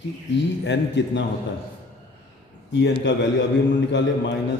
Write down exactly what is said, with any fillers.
कि E N कितना होता है। ई एन का वैल्यू अभी हमने निकाले माइनस